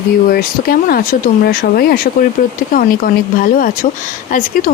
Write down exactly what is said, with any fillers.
Viewers, তো কেমন আছো তোমরা সবাই? আশা করি প্রত্যেকে অনেক অনেক ভালো আছো। আজকে